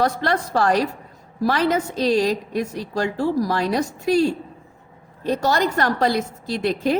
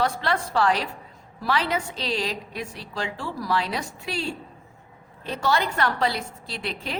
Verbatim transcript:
cos plus five minus eight is equal to minus three। एक और example इसकी देखें,